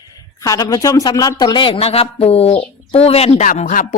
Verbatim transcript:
ค่ะท่านผู้ชมสำหรับตัวเลขนะครับปูปูแว่นดำค่ะปู